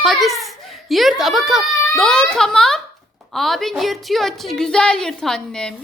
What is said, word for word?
Hadi yırt. Bak. Doğru tamam. Abin yırtıyor. Güzel yırt annem.